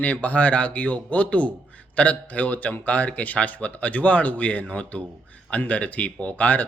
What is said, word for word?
ને બહાર આગિયો ગોતું, તરત થયો ચમકાર કે શાશ્વત અજવાળું એ નહોતું. અંદરથી પોકાર